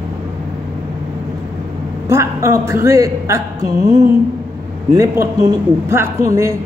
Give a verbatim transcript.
Pas entrer avec moun, n'importe moun ou pas connaît